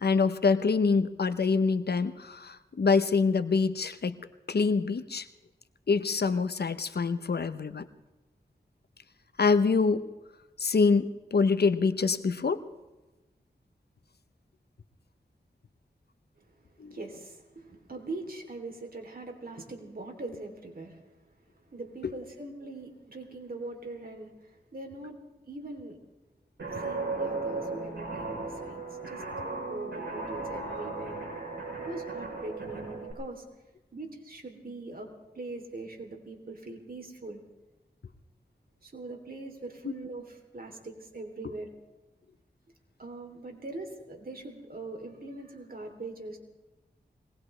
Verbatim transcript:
And after cleaning or the evening time, by seeing the beach like clean beach, it's somehow satisfying for everyone. Have you seen polluted beaches before? Yes, a beach I visited had a plastic bottles everywhere. The people simply drinking the water and they are not even seeing the others who are walking besides, just throw the bottles everywhere. It was heartbreaking, you know, because beaches should be a place where should the people feel peaceful. So the place were full of plastics everywhere. Uh, but there is they should uh, implement some garbages